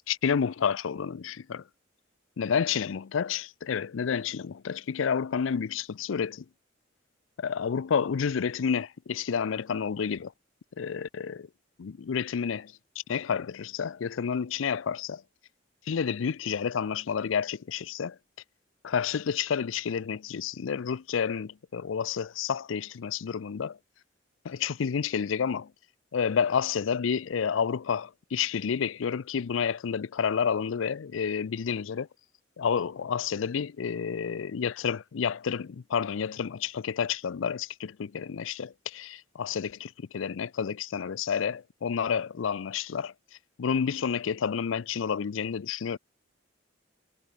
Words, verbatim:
Çin'e muhtaç olduğunu düşünüyorum. Neden Çin'e muhtaç? Evet, neden Çin'e muhtaç? Bir kere Avrupa'nın en büyük sıkıntısı üretim. Ee, Avrupa ucuz üretimini eskiden Amerika'nın olduğu gibi e, üretimini Çin'e kaydırırsa, yatırımlarını Çin'e yaparsa, Çin'le de büyük ticaret anlaşmaları gerçekleşirse, karşılıklı çıkar ilişkileri neticesinde Rusya'nın e, olası saf değiştirmesi durumunda e, çok ilginç gelecek ama e, ben Asya'da bir e, Avrupa işbirliği bekliyorum ki buna yakında bir kararlar alındı ve e, bildiğin üzere Av- Asya'da bir e, yatırım yaptırım pardon yatırım açı paketi açıkladılar eski Türk ülkelerine işte Asya'daki Türk ülkelerine Kazakistan'a vesaire onlarla anlaştılar. Bunun bir sonraki etabının ben Çin olabileceğini de düşünüyorum.